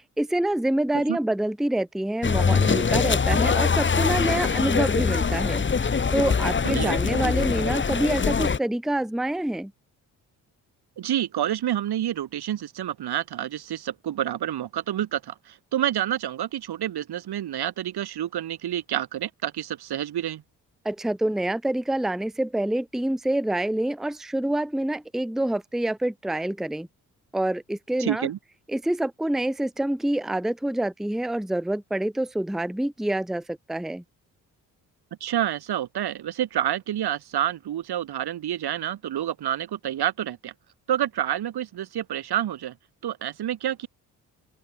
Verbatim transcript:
इससे ना ऐसा? जिम्मेदारियां बदलती रहती हैं, माहौल हल्का रहता है और सबको ना नया अनुभव भी मिलता है। तो आपके जानने वाले ने ना कभी ऐसा कुछ तरीका आजमाया है? जी, कॉलेज में हमने ये रोटेशन सिस्टम अपनाया था जिससे सबको बराबर मौका तो मिलता था। तो मैं जानना चाहूंगा कि छोटे बिजनेस में नया तरीका शुरू करने के लिए क्या करें ताकि सब सहज भी रहें। अच्छा, तो नया तरीका लाने से पहले टीम से राय लें और शुरुआत में ना एक दो हफ्ते या फिर ट्रायल करें। और इसके ठीक ना है। इससे सबको नए सिस्टम की आदत हो जाती है और ज़रूरत पड़े तो सुधार भी किया जा सकता है। अच्छा, ऐसा होता है। वैसे ट्रायल के लिए आसान रूल्स या उदाहरण दिए जाए ना तो लोग अपनाने को तैयार तो रहते हैं। तो अगर ट्रायल में कोई सदस्य परेशान हो जाए तो ऐसे में क्या किया?